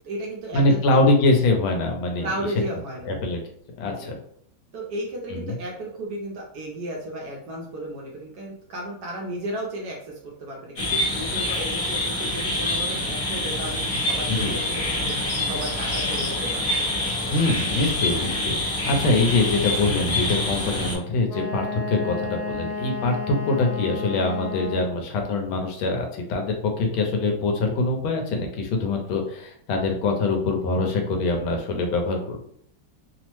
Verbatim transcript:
এটা কিন্তু মানে Apple ক্লাউড এ গিয়ে সেভ হয় না। মানে ক্লাউড এ ইসের যেয়ে ক্ষেত্রে হয় না। Apple এর ক্ষেত্রে। আচ্ছা। হ্যাঁ। তো এই ক্ষেত্রে হুম। কিন্তু Apple খুবই কিন্তু এগিয়ে আছে বা অ্যাডভান্স বলে মনে করি। কান কারণ তারা নিজেরাও চাইলে অ্যাক্সেস করতে পারবে না। কিন্তু Google বা এর মতো কিন্তু যদি কোনভাবে হ্যাক হয়ে যায় তাহলে কিন্তু সবার হুম। অ্যাকাউন্ট থেকে কিন্তু সবার টাকা চলে যেতে পারে। হুম, নিশ্চয়ই, নিশ্চয়ই। আচ্ছা এই যে যেটা বললেন দুই টা কোম্পানির মধ্যে যে পার্থক্যের কথাটা বললেন, এই পার্থক্যটা কি আসলে আমাদের যারা সাধারণ মানুষ যারা আছি তাদের পক্ষে কি আসলে বোঝার কোনো উপায় আছে? নাকি শুধুমাত্র তাদের কথার উপর ভরসা করে আমরা আসলে ব্যবহার করব?